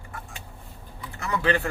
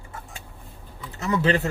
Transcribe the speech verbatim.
আমার বেড়ে